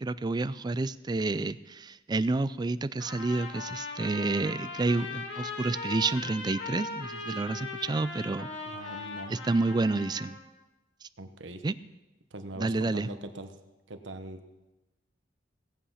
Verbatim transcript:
Creo que voy a jugar este el nuevo jueguito que ha salido, que es este Clay Oscuro Expedition treinta y tres. No sé si lo habrás escuchado, pero No, no. está muy bueno, dicen. Ok. ¿Sí? Pues me vas Dale, dale. contando qué tal, qué tan